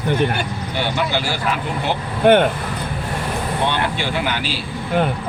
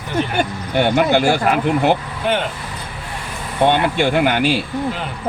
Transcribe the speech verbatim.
เออมันก็เหลือสามศูนย์หกเออพอมันเจอทั้งหน้านี่